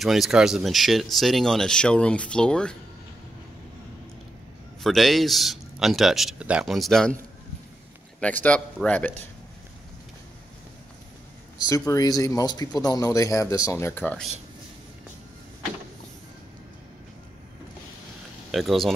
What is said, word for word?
One of these cars has been shit, sitting on a showroom floor for days, untouched. That one's done. Next up, Rabbit. Super easy. Most people don't know they have this on their cars. There goes on